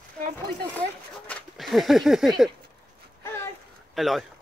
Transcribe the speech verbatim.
Oh, boy, so quick. Hello. Hello.